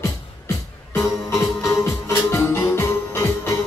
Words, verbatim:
(no speech)